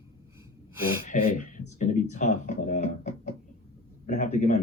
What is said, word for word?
Well, hey, it's going to be tough, but uh, I'm going to have to get my